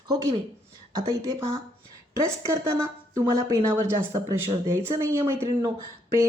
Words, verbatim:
हो की नाही. आता इथे पहा, ट्रस्ट करताना तुम्हाला पेनावर जास्त प्रेशर द्यायचं नाही आहे मैत्रिणींनो. पेन